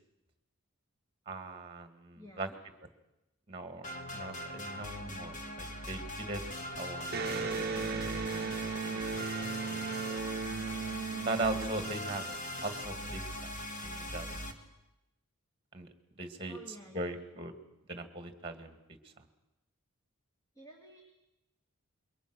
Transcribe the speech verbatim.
and black Yeah. pepper. No, no, no more. Like they did it a lot. That also they have also pizza in Italy, and they say Oh it's yeah, very good. The Napolitan pizza. Italy